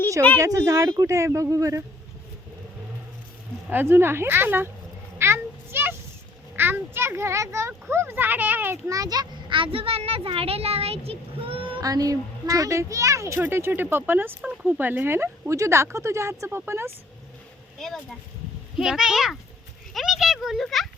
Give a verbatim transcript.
शेवग्याचं झाड कुठे आहे बघू बरं. अजून आहे त्याला. आमच्या आमच्या घराजवळ खूप झाडे आहेत. माझ्या आजोबांना झाडे लावायची खूप आणि छोटे छोटे छोटे पपनस पण खूप आले आहे ना. उजू दाखव तुझ्या हातचं पपनस. हे बघा हे काय. मी काय बोलू का.